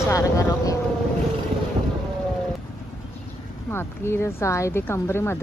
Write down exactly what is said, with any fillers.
चार करोगे मग इथं जाय ते कमरेमध्ये